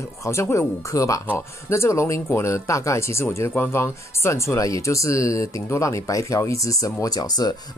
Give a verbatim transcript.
好像会有五颗吧，哈。那这个龙鳞果呢，大概其实我觉得官方算出来，也就是顶多让你白嫖一只神魔角色，